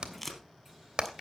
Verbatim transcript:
(no speech)